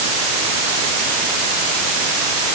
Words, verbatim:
(no speech)